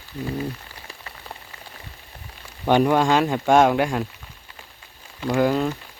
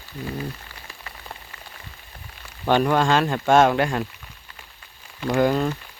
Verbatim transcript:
บอลหัวอาหารให้ป้าเอาได้หันเบิ่ง